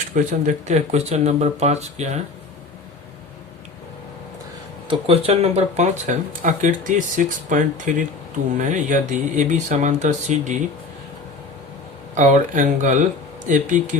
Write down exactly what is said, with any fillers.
Question देखते हैं। Question number पांच क्या है? तो क्वेश्चन नंबर पांच है, आकृति सिक्स पॉइंट थ्री टू में यदि ए बी समांतर सी डी और एंगल ए पी की